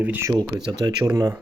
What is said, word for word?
відщолкується. Ця чорна